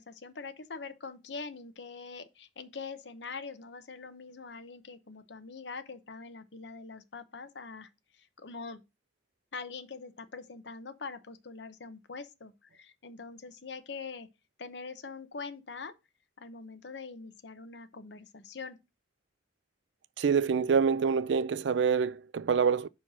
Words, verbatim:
Pero hay que saber con quién, en qué en qué escenarios, no va a ser lo mismo alguien que como tu amiga, que estaba en la fila de las papas, a como alguien que se está presentando para postularse a un puesto. Entonces, sí hay que tener eso en cuenta al momento de iniciar una conversación. Sí, definitivamente uno tiene que saber qué palabras